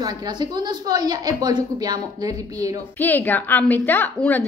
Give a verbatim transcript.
Anche la seconda sfoglia e poi ci occupiamo del ripieno. Piega a metà una